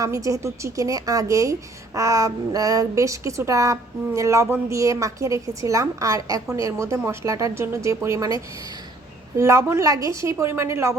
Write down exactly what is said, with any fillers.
আমি যেহেতু চিকেনে আগেই বেশ কিছুটা লবণ দিয়ে মাখিয়ে রেখেছিলাম, আর এখন এর মধ্যে মশলাটার জন্য যে পরিমাণে লবণ লাগে সেই পরিমাণে লবণ